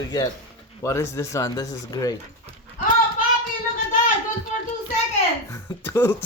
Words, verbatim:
Get. What is this one? This is great. Oh, Poppy, look at that! Good for two seconds! two